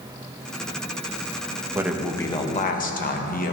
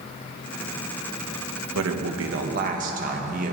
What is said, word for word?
But it will be the last time me and